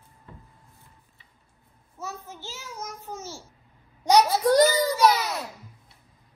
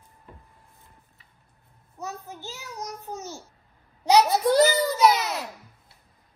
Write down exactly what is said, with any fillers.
One for you, one for me. Let's, Let's do it then!